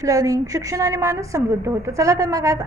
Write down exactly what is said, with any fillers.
Flirting शिक्षण आणि माणूस समृद्ध होतो. चला तर मग आज